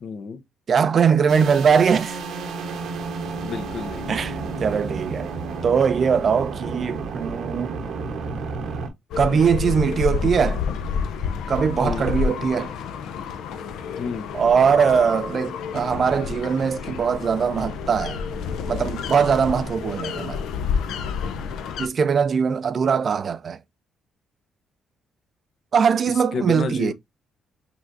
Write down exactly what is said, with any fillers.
हम्म। क्या आपको इंक्रीमेंट मिल पा रही है? बिल्कुल नहीं। चलो ठीक है। तो ये बताओ कि हम्म, कभी ये चीज मीठी होती है, कभी बहुत हम्म। कड़वी होती है, हम्म। और लाइक हमारे जीवन में इसकी बहुत ज्यादा महत्ता है, मतलब बहुत ज्यादा महत्वपूर्ण है हमारे। इसके बिना जीवन अधूरा कहा जाता है, और हर चीज में इसके बिना मिलती है। जी